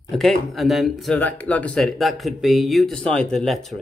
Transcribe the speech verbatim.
Okay, and then, so that, like I said, that could be, you decide the lettering.